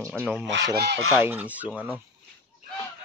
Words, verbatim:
ano, mga sirang pagkain is yung ano,